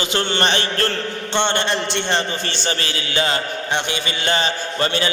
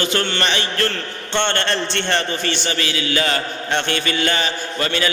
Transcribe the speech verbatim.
ثم أي؟ قال الجهاد في سبيل الله. أخي في الله، ومن